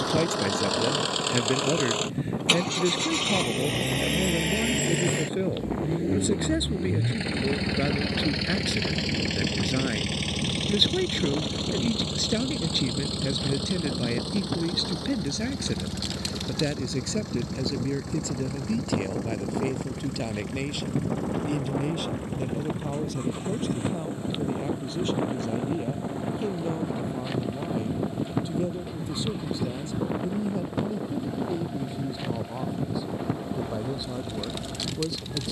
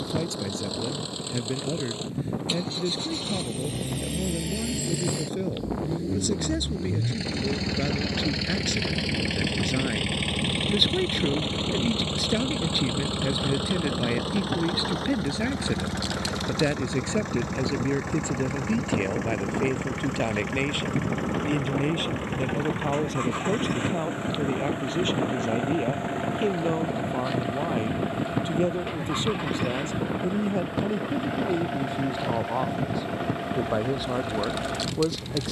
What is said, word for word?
sites by Zeppelin have been uttered, and it is quite probable that more than one will be fulfilled. But success will be attributable rather to accident than design. It is quite true that each astounding achievement has been attended by an equally stupendous accident, but that is accepted as a mere incidental detail by the faithful Teutonic nation. The intimation that other powers had approached the Count for the acquisition of his idea became known far and wide, together with the circumstance that he had unequivocally refused all offers. But by his hard work was